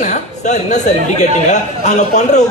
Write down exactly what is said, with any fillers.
Sir என்ன sir இப்படி கேட்டீங்க? அங்க பண்ற